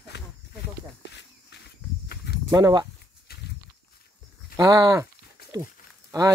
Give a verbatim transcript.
Mana, Pak? Ah, tuh. Ah,